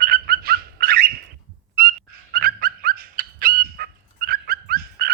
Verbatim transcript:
(no speech)